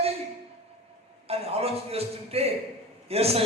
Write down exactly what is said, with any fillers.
అని ఆలోచన చేస్తుంటే యేసయ్య